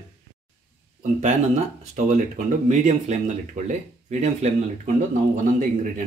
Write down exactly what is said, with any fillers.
ಒಂದು ಪ್ಯಾನನ್ನು ಸ್ಟವಲ್ಲಿ ಇಟ್ಕೊಂಡು ಮೀಡಿಯಮ್ ಫ್ಲೇಮ್ನಲ್ಲಿ ಇಟ್ಕೊಳ್ಳಿ. ಮೀಡಿಯಮ್ ಫ್ಲೇಮ್ನಲ್ಲಿ ಇಟ್ಕೊಂಡು ನಾವು ಒಂದೊಂದೇ ಇಂಗ್ರೀಡಿಯೆಂಟ್